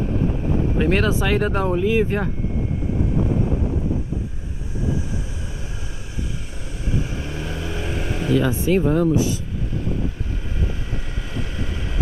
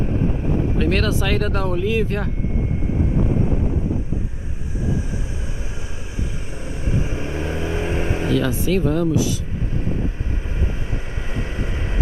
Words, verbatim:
Primeira saída da Olívia. E assim vamos.